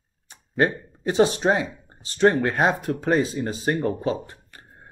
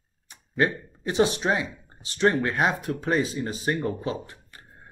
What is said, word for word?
Okay? It's a string. String we have to place in a single quote.